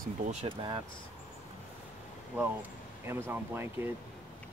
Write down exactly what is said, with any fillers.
Some bullshit mats, little Amazon blanket,